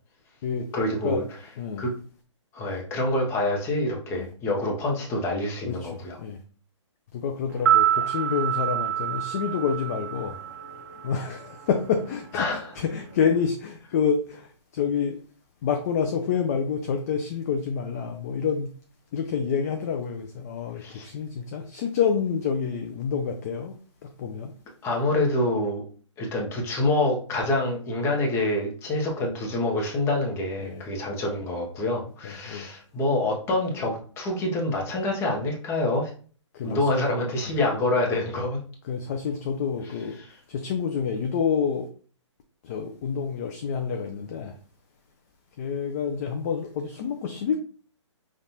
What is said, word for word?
그 거기서 뭐 그러니까 예. 그 어, 예, 그런 걸 봐야지 이렇게 역으로 펀치도 날릴 수 있는 그렇죠. 거고요. 예. 누가 그러더라고. 복싱 배운 사람한테는 시비도 걸지 말고 괜히 그 저기 맞고 나서 후회 말고 절대 시비 걸지 말라. 뭐 이런 이렇게 이야기하더라고요. 그래서 어, 복싱이 진짜 실전적인 운동 같아요. 딱 보면. 아무래도 일단 두 주먹 가장 인간에게 친숙한 두 주먹을 쓴다는 게 그게 장점인 것 같고요. 네, 네. 뭐 어떤 격투기든 마찬가지 아닐까요? 그 운동한 맞습니다. 사람한테 시비 안 걸어야 되는 건. 그 사실 저도 그 제 친구 중에 유도 저 운동 열심히 하는 애가 있는데 걔가 이제 한번 어디 술 먹고 시비